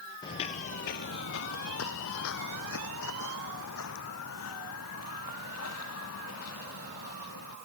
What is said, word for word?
(no speech)